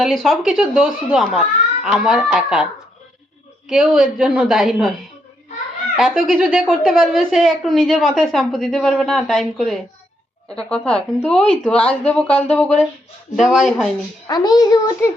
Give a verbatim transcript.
তাহলে সব কিছুর দোষ শুধু আমার আমার একার, কেউ এর জন্য দায়ী নয়। এত কিছু যে করতে পারবে সে একটু নিজের মাথায় শ্যাম্পু দিতে পারবে না টাইম করে, এটা কথা। কিন্তু ওই তো আজ দেবো কাল দেবো করে দেওয়াই হয়নি। আমি